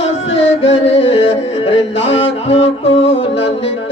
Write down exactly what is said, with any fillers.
घरे लाखों को ललकार